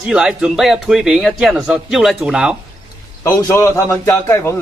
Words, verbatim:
鸡来准备要推平要建的时候，又来阻挠。都说了他们家盖房子